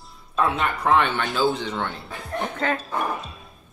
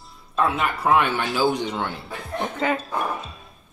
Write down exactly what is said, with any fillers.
I'm not crying. My nose is running. Okay.